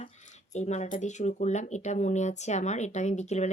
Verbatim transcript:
এই মালাটা দিয়ে শুরু করলাম, এটা মনে আছে আমার, এটা আমি বিকেলবেলা